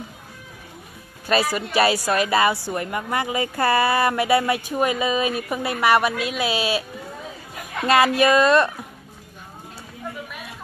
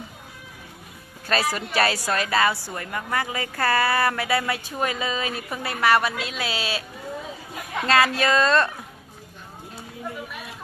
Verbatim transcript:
ใครสนใจสอยดาวสวยมากๆเลยค่ะไม่ได้มาช่วยเลยนี่เพิ่งได้มาวันนี้แหละงานเยอะ